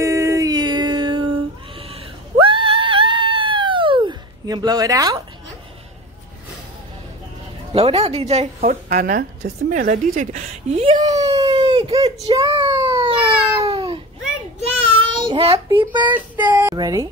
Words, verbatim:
you. Woo! You gonna blow it out? Blow it out, D J. Hold, Anna. Just a minute. Let D J do. Yay! Good job! Birthday! Happy birthday! Ready?